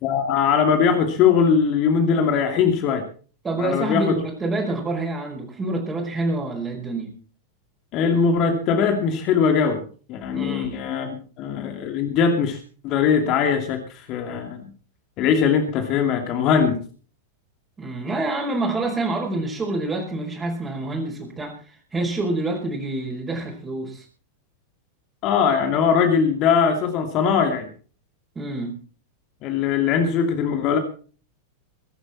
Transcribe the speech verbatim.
على ما بياخد شغل اليومين دول مريحين شويه. طب يا على ما صاحبي، بياخد. المرتبات اخبارها ايه عندك؟ في مرتبات حلوه ولا ايه الدنيا؟ المرتبات مش حلوه جو يعني، امم. آه، آه، رجال مش قادر تعيشك في آه، العيشه اللي انت فاهمها كمهندس. أمم. لا يا عم، ما خلاص، هي معروف ان الشغل دلوقتي ما فيش حاجه اسمها مهندس وبتاع. هي الشغل دلوقتي بيجي يدخل فلوس. اه يعني هو الراجل ده اساسا صنايعي، امم. اللي اللي عنده شركه المقاولات